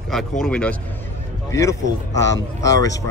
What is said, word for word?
uh, corner windows. Beautiful um, R S frame.